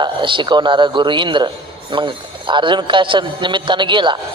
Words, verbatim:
शिकवणारा गुरु इंद्र. मग अर्जुन कशा निमित्तानं गेला